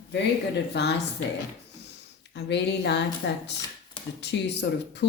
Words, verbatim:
Very good advice there. I really like that the two sort of pull